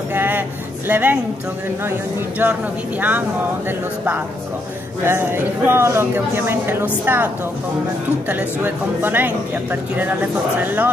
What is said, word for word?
Che l'evento che noi ogni giorno viviamo dello sbarco, eh, il ruolo che ovviamente lo Stato con tutte le sue componenti a partire dalle forze dell'ordine